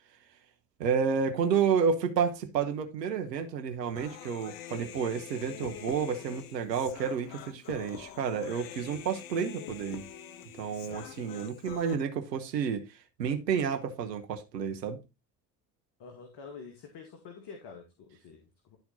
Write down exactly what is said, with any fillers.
É, quando eu fui participar do meu primeiro evento ali, realmente, que eu falei, pô, esse evento eu vou, vai ser muito legal, eu quero ir, que vai ser diferente. Cara, eu fiz um cosplay pra poder ir. Então, assim, eu nunca imaginei que eu fosse me empenhar pra fazer um cosplay, sabe? Aham, caramba, e você fez cosplay do quê, cara? Desculpa, você- desculpa.